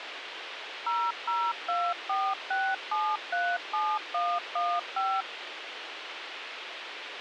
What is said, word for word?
(no speech)